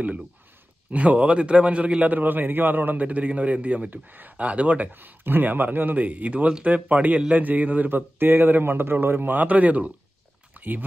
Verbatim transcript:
ഇല്ലല്ലോ. ലോകത്ത് ഇത്രയും മനുഷ്യർക്ക് ഇല്ലാത്തൊരു പ്രശ്നം എനിക്ക് മാത്രം ഉണ്ടെന്ന് തെറ്റിദ്ധരിക്കുന്നവരെ എന്ത് ചെയ്യാൻ പറ്റും? ആ അത് പോട്ടെ, ഞാൻ പറഞ്ഞു വന്നതേ ഇതുപോലത്തെ പടിയെല്ലാം ചെയ്യുന്നത് ഒരു പ്രത്യേകതരം മണ്ഡലത്തിലുള്ളവർ മാത്രമേ ചെയ്തുള്ളൂ.